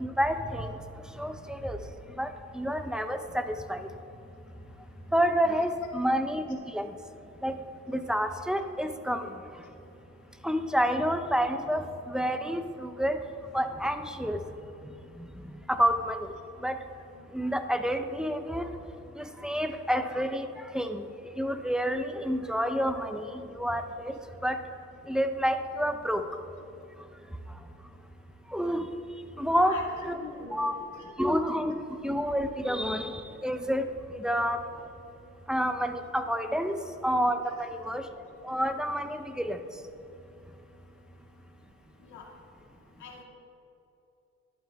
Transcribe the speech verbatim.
You buy things to show status, but you are never satisfied. Third one is money vigilance. Like disaster is coming. In childhood, parents were very frugal or anxious about money, but in the adult behavior, you save everything. You rarely enjoy your money. You are rich, but live like you are broke. Mm, What you think you will be the one? Is it the uh, money avoidance or the money burst or the money vigilance? Yeah, I